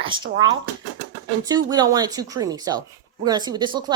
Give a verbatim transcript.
extra raw. And two, we don't want it too creamy. So we're going to see what this looks like.